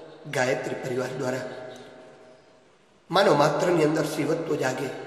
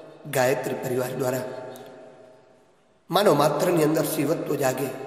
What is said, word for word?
ગાયત્રી પરિવાર દ્વારા માનવ માત્રની અંદર શિવત્વ જાગે,